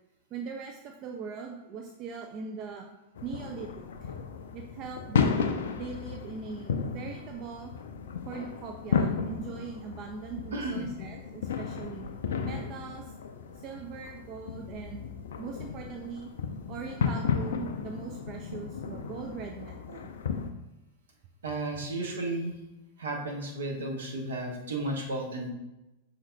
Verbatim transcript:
when the rest of the world was still in the Neolithic. It helped them they live in a veritable cornucopia, enjoying abundant resources, especially metals, silver, gold, and most importantly, Orichalcum, the most precious gold red metal. As usually happens with those who have too much wealth and